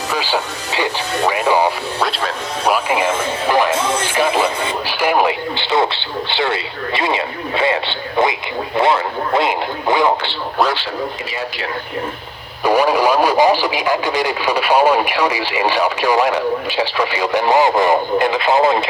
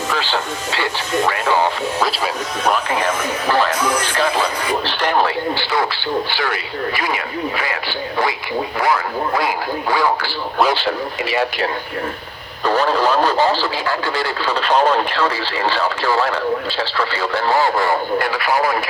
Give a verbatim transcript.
Person, Pitt, Randolph, Richmond, Rockingham, Rouen, Scotland, Stanley, Stokes, Surrey, Union, Vance, Wake, Warren, Wayne, Wilkes, Wilson, and Yadkin. The warning alarm will also be activated for the following counties in South Carolina: Chesterfield and Marlborough, and the following